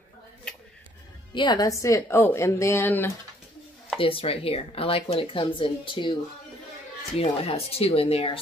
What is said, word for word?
yeah, that's it. Oh, and then this right here. I like when it comes in two, you know, it has two in there.